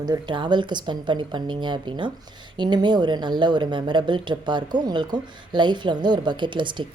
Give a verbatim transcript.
வந்து ஒரு ட்ராவலுக்கு ஸ்பெண்ட் பண்ணி பண்ணிங்க அப்படின்னா இன்னுமே ஒரு நல்ல ஒரு மெமரபிள் ட்ரிப்பாக இருக்கும். உங்களுக்கும் லைஃப்பில் வந்து ஒரு பக்கெட் லிஸ்ட்